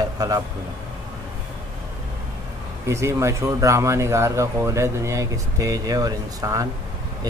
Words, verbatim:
खलापुरा। किसी मशहूर ड्रामा निगार का कौल है, दुनिया एक स्टेज है और इंसान